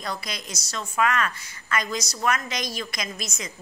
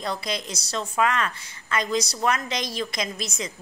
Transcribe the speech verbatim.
Okay, it's so far. I wish one day you can visit.